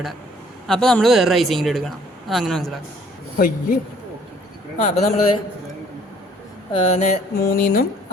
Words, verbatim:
അപ്പോൾ നമ്മൾ വേറെ റൈസിങ്ങിൽ എടുക്കണം, അങ്ങനെ മനസ്സിലാക്കാം. അയ്യോ ആ അപ്പോൾ നമ്മളത് മൂന്നിൽ നിന്നും